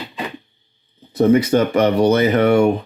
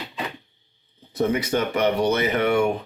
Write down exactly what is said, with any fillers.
So I mixed up uh, Vallejo,